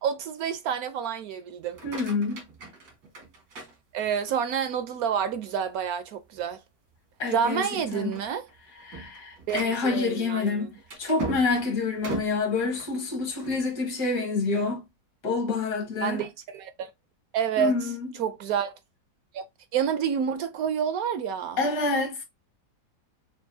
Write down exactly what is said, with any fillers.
otuz beş tane falan yiyebildim. Hmm. Ee, sonra noodle da vardı. Güzel, bayağı çok güzel. Evet, ramen gerçekten. Yedin mi? Ee, hayır yemedim. Çok merak ediyorum ama ya. Böyle sulu sulu çok lezzetli bir şeye benziyor. Bol baharatlı. Ben de hiç yemedim. Evet. Hmm. Çok güzel. Yanına bir de yumurta koyuyorlar ya. Evet.